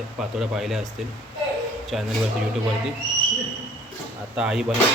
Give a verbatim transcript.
पातोड्या पाहिल्या असतील चॅनलवरती यूट्यूबवरती. आता आई बनव